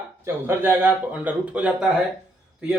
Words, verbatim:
चाहे उधर जाएगा तो अंडर रूट हो जाता है। तो ये